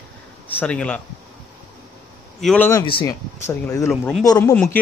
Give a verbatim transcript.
சரிங்களா? இவ்வளோ தான் விஷயம். சரிங்களா? இதில் ரொம்ப ரொம்ப முக்கியம்